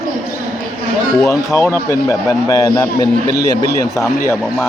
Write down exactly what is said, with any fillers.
หัวของเขานะเป็นแบบแบนๆนะเป็นเป็นเหลี่ยมเป็นเหลี่ยมสามเหลี่ยมออกมา